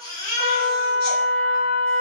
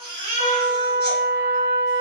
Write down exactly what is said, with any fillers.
(no speech)